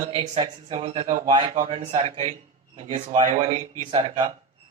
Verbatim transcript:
x axis म्हणून त्याचा y coordinate सारखा येईल, म्हणजेच वाय वन येईल पी सारखा,